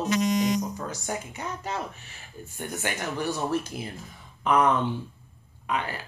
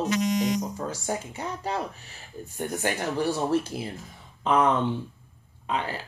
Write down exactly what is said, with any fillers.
April for a second. God dog. It's at the same time, but it was on weekend. Um, I